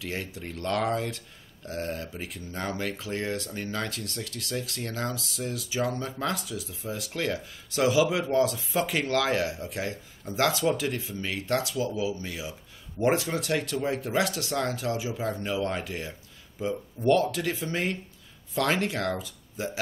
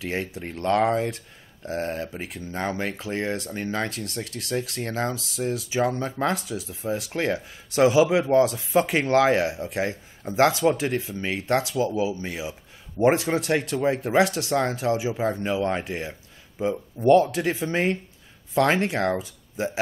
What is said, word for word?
D eight that he lied, uh, but he can now make clears. And in nineteen sixty-six, he announces John McMaster as the first clear. So Hubbard was a fucking liar, okay? And that's what did it for me. That's what woke me up. What it's going to take to wake the rest of Scientology up, I have no idea. But what did it for me? Finding out that